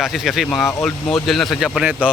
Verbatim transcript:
Kasi kasi mga old model na sa Japan ito.